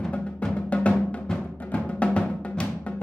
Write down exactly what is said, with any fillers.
(no speech)